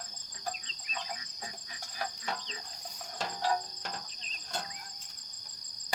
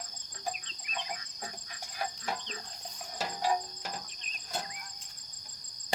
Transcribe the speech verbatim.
(no speech)